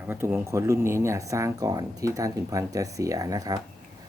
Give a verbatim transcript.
วัตถุมงคลรุ่นนี้เนี่ยสร้างก่อนที่ท่านขุนพันธ์จะเสียนะครับ